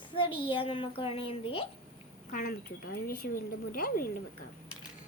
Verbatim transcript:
ചെറിയ നമുക്ക് വേണമെങ്കിൽ കാണാൻ പറ്റും കേട്ടോ. അതിന് ശേഷം വീണ്ടും മുര വീണ്ടും വെക്കാം.